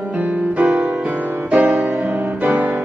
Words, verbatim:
(no speech)